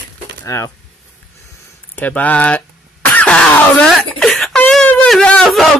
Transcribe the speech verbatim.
Ow. Okay, bye. Ow, that, I hit my mouth so